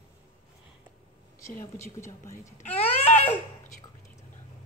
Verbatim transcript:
चलो बुच्ची को जाओ पानी दे दो, बुच्ची को भी दे दो ना।